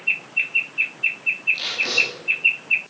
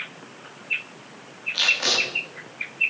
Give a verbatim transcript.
(no speech)